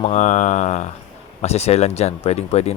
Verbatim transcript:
mga masiselan dyan. Pwedeng pwedeng